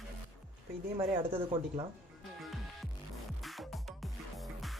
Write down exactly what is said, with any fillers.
இப்போ இதே மாதிரி அடுத்தது கொட்டிக்கலாம்.